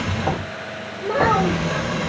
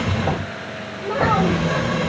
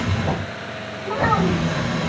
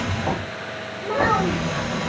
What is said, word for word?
Mom!